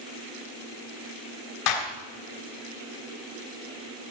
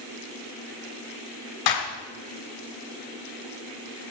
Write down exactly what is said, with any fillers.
(no speech)